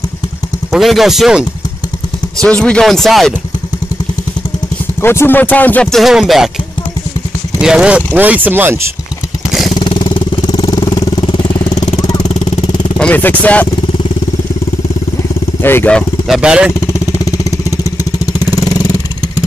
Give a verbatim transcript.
We're gonna go soon. As soon as we go inside. Go two more times up the hill and back. Yeah, we'll we'll eat some lunch. Want me to fix that? There you go. That better?